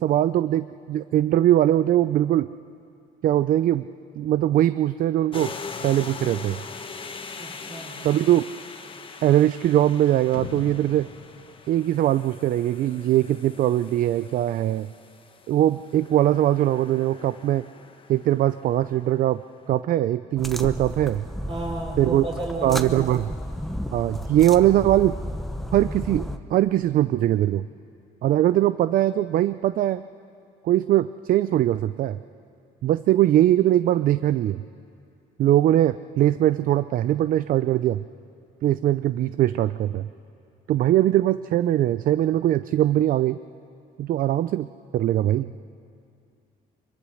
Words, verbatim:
सवाल तो देख, जो इंटरव्यू वाले होते हैं वो बिल्कुल क्या होते हैं कि मतलब वही पूछते हैं जो उनको पहले पूछे रहते हैं। तभी तो एनालिस्ट की जॉब में जाएगा तो ये तरह से एक ही सवाल पूछते रहेंगे कि ये कितनी प्रोबेबिलिटी है, क्या है। वो एक वाला सवाल सुना होगा तो वो कप में एक तेरे पास पाँच लीटर का कप है, एक तीन लीटर कप है, फिर वो पाँच लीटर भर। हाँ, ये वाले सवाल हर किसी हर किसी इसमें पूछेंगे तेरे को। और अगर तेरे को पता है तो भाई पता है, कोई इसमें चेंज थोड़ी कर सकता है। बस तेरे को यही है कि तूने एक बार देखा नहीं है। लोगों ने प्लेसमेंट से थोड़ा पहले पढ़ना स्टार्ट कर दिया, प्लेसमेंट के बीच में स्टार्ट कर रहा है। तो भाई अभी तेरे पास छः महीने है, छः महीने में कोई अच्छी कंपनी आ गई तो तू आराम से कर लेगा भाई।